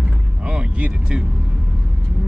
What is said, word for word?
I'm gonna get it too.